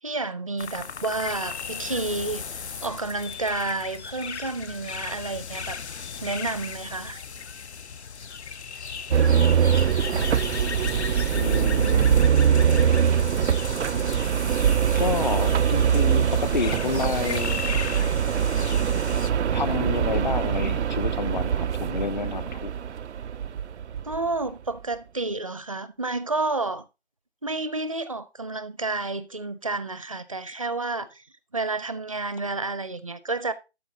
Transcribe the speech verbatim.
พี่อยากมีแบบว่าวิธีออกกำลังกายเพิ่มกล้ามเนื้ออะไรอย่างเงี้ยแบบแนะนำไหมคะก็คือปกติคุณมายทำยังไงบ้างในชีวิตประจำวันครับผมจะได้แนะนำถูกก็ปกติเหรอคะมายก็ไม่ไม่ได้ออกกำลังกายจริงจังอะค่ะแต่แค่ว่าเวลาทำงานเวลาอะไรอย่างเงี้ยก็จะ